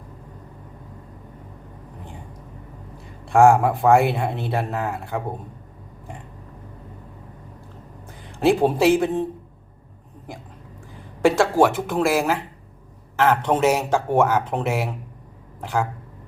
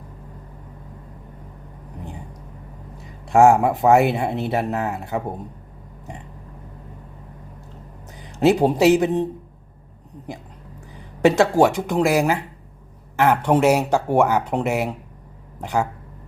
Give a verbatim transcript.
เนี่ยท่ามะไฟนะฮะอันนี้ด้านหน้านะครับผมอันนี้ผมตีเป็นเนี่ยเป็นตะกั่วชุบทองแดงนะอาบทองแดงตะกั่วอาบทองแดงนะครับ